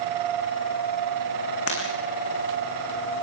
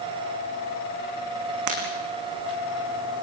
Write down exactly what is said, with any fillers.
(no speech)